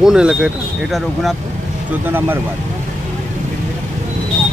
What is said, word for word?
কোন এলাকা এটা? এটা রঘুনাথপুর চোদ্দ নম্বর ওয়ার্ড।